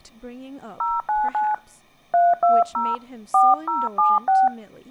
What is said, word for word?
bringing up, perhaps, which made him so indulgent to Milly